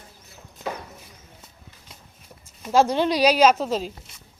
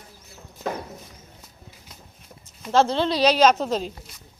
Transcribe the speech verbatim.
দাদুরে লইয়া গিয়ে আতো ধরি